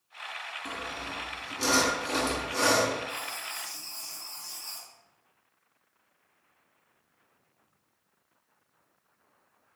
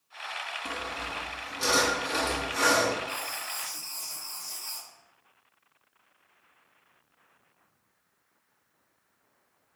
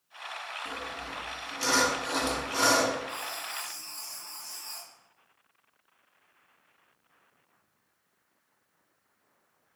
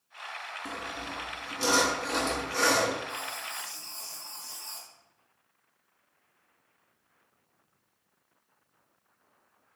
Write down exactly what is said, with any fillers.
(no speech)